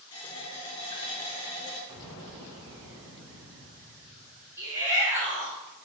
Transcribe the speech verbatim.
Yeah!